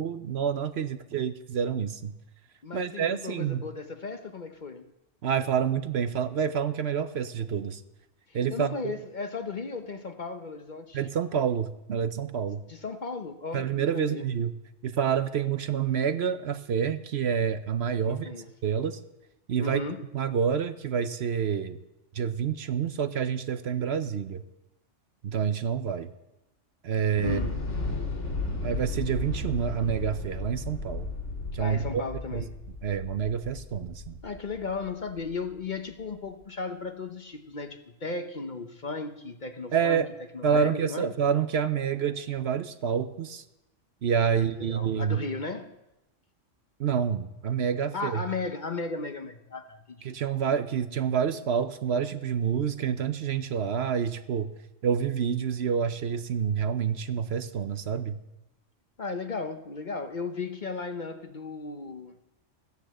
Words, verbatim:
Não, não acredito que, que fizeram isso. Mas Mas tem é alguma coisa assim. boa dessa festa? Como é que foi? Ai, falaram muito bem. Falam, véi, falam que é a melhor festa de todas. Ele Eu não fala. conheço. É só do Rio ou tem São Paulo, Belo É de Horizonte? São Paulo. Ela é de São Paulo. De São Paulo? Foi a Ó, primeira vez no top. Rio. E falaram que tem uma que chama Mega Affair, que é a maior Não versão conheço. delas. E vai ter Uhum. uma agora, que vai ser dia vinte e um, só que a gente deve estar em Brasília. Então a gente não vai. Aí vai ser dia vinte e um a a Mega Fair, lá em São Paulo. Que é Ah, uma, em São Paulo também. é, uma mega festona, assim. Ah, que legal, eu não sabia. E, eu, e é tipo um pouco puxado pra todos os tipos, né? Tipo techno, funk, techno funk, É, techno falaram que rap, não essa, é? falaram que a Mega tinha vários palcos. E Ah, que legal. A do aí. Rio, né? Não, a Mega Ah, a Fair. Mega, a Mega, Mega, Mega. Ah, tá, Que entendi. tinham, va- que tinham vários palcos com vários tipos de música, e tanta gente lá, e tipo, eu vi vídeos e eu achei assim, realmente uma festona, sabe? Ah, legal, legal. Eu vi que a line-up do,